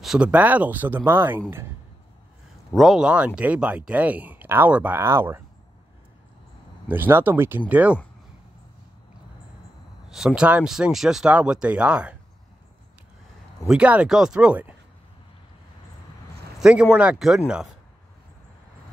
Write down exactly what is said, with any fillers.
So the battles of the mind roll on day by day, hour by hour. There's nothing we can do. Sometimes things just are what they are. We got to go through it. Thinking we're not good enough.